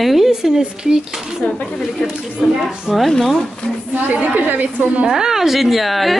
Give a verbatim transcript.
Eh oui, c'est Nesquik. Je savais pas qu'il y avait les capsules. Ouais, non. J'ai dit que j'avais ton nom. Ah, génial.